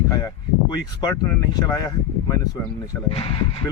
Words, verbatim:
दिखाया है, कोई एक्सपर्ट ने नहीं चलाया है, मैंने स्वयं ने चलाया है।